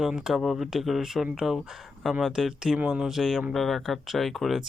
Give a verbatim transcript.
কাবাবের ডেকোরেশনটাও আমাদের থিম অনুযায়ী আমরা রাখার ট্রাই করেছি।